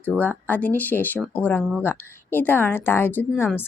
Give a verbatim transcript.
എത്തുക, അതിനുശേഷം ഉറങ്ങുക. ഇതാണ് തഹജ്ജുദ് നമസ്കാരം.